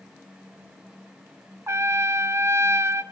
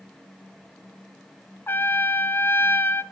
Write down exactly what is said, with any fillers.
(no speech)